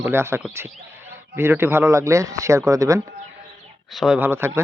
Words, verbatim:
বলে আশা করছি। ভিডিওটি ভালো লাগলে শেয়ার করে দেবেন। সবাই ভালো থাকবেন।